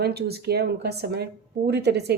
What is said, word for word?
भगवान चूज़ किया है उनका समय पूरी तरह से